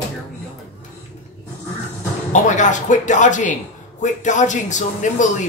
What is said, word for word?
Where are we going? Oh my gosh, quick dodging! Quick dodging so nimbly!